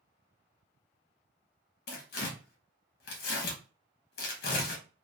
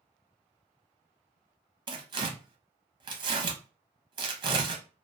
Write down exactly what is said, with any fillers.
(no speech)